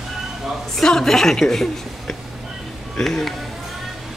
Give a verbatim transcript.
Stop that.